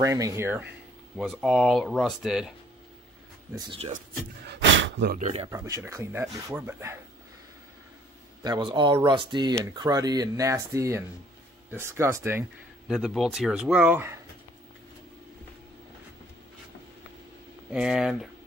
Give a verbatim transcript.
framing here was all rusted. This is just a little dirty. I probably should have cleaned that before, but that was all rusty and cruddy and nasty and disgusting. Did the bolts here as well. And